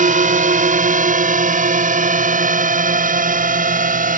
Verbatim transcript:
(no speech)